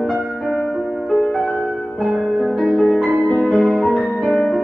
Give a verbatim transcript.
(no speech)